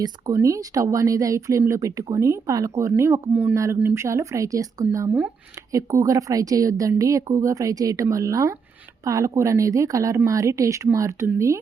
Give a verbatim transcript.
వేసుకొని స్టవ్ అనేది హై ఫ్లేమ్లో పెట్టుకొని పాలకూరని ఒక మూడు నాలుగు నిమిషాలు ఫ్రై చేసుకుందాము. ఎక్కువగా ఫ్రై చేయొద్దండి. ఎక్కువగా ఫ్రై చేయటం వల్ల పాలకూర అనేది కలర్ మారి టేస్ట్ మారుతుంది.